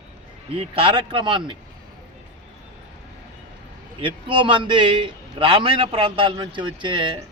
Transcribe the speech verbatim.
ఈ కార్యక్రమాన్ని ఎక్కువ మంది గ్రామీణ ప్రాంతాల నుంచి వచ్చే